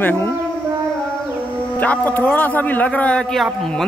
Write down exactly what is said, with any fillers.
मैं हूँ। क्या आपको थोड़ा सा भी लग रहा है कि आप